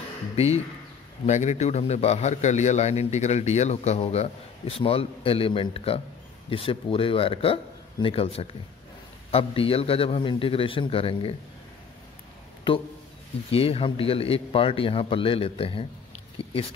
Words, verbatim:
B magnitude हमने बाहर कर लिया, लाइन इंटीग्रल डी एल का होगा स्मॉल एलिमेंट का, जिससे पूरे वायर का निकल सके। अब डी एल का जब हम इंटीग्रेशन करेंगे तो ये हम डी एल एक पार्ट यहाँ पर ले लेते हैं कि इस